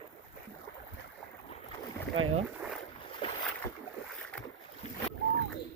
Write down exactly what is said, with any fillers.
Kayo?